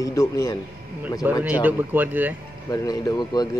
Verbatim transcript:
hidup ni kan. Macam-macam. Baru nak hidup berkeluarga eh. Baru nak hidup berkeluarga